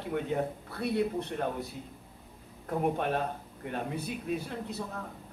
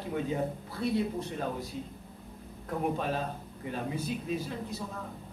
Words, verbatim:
qui me dit, priez pour cela aussi. Comme on parle là, que la musique, les jeunes qui sont là,